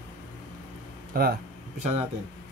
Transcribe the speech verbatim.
Tara, umpisa natin.